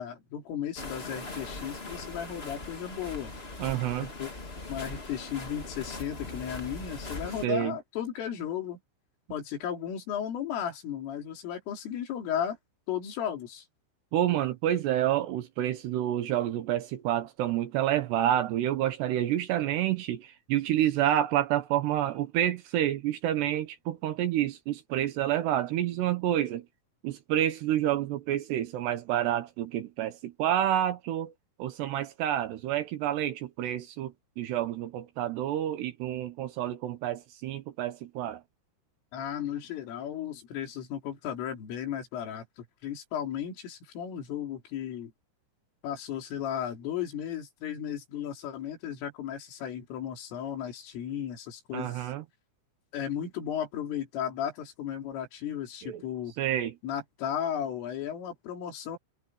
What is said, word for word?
do começo das R T X que você vai rodar coisa boa. Uhum. Uma R T X vinte sessenta, que nem a minha, você vai rodar Sim. tudo que é jogo. Pode ser que alguns não no máximo, mas você vai conseguir jogar todos os jogos. Pô, mano, pois é, ó, os preços dos jogos do P S quatro estão muito elevados e eu gostaria justamente de utilizar a plataforma, o P C, justamente por conta disso, os preços elevados. Me diz uma coisa, os preços dos jogos no P C são mais baratos do que no P S quatro ou são mais caros? Ou é equivalente o preço dos jogos no computador e num console como P S cinco, P S quatro? Ah, no geral, os preços no computador é bem mais barato. Principalmente se for um jogo que passou, sei lá, dois meses, três meses do lançamento, ele já começa a sair em promoção na Steam, essas coisas. Uhum. É muito bom aproveitar datas comemorativas, tipo Sei. Natal. Aí é uma promoção